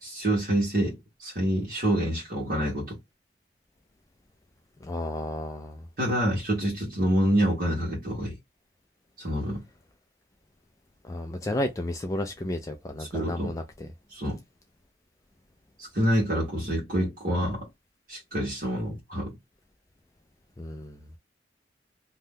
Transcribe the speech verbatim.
必要最低、最小限しか置かないこと。ああ、ただ、一つ一つのものにはお金かけた方がいい。その分。あー、まあ、じゃないとみすぼらしく見えちゃうから、なんか何もそういうこと。なくて。そう。少ないからこそ一個一個はしっかりしたものを買う。うん。